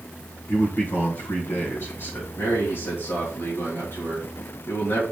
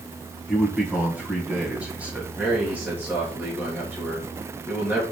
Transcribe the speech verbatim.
You would be gone three days, he said. Mary, he said softly, going up to her, "We will never